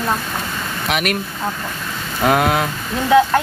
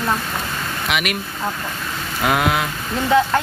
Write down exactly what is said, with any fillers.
Lang po. Anim? Apo. Ah. Yung da ay